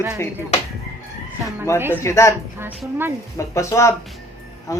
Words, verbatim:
One, two, three, done. Magpaswab.